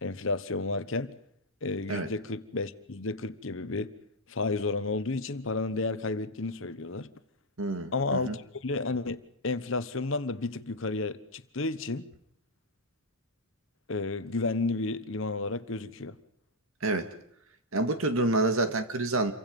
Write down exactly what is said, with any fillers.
enflasyon varken e, Evet. yüzde kırk beş, yüzde kırk gibi bir faiz oranı olduğu için paranın değer kaybettiğini söylüyorlar. Hı Ama hı. altın Hı. böyle hani enflasyondan da bir tık yukarıya çıktığı için e, güvenli bir liman olarak gözüküyor. Evet. Yani bu tür durumlarda zaten kriz